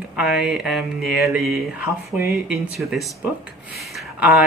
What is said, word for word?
I am nearly halfway into this book. I